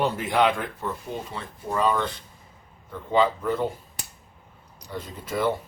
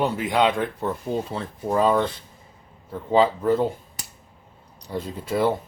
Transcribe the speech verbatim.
Let them dehydrate for a full twenty-four hours. They're quite brittle, as you can tell.